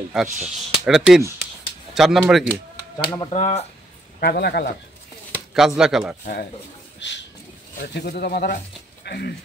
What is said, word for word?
আচ্ছা, এটা তিন। চার নম্বরে কি? চার নম্বরটা কাজলা কালার। কাজলা কালার, হ্যাঁ। ঠিক হতো তো মাথাটা।